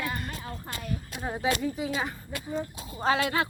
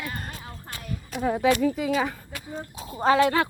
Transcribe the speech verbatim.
ไม่เอาใครเออแต่จริงๆอะอะไรนะ